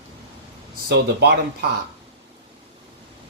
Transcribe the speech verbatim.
So the bottom part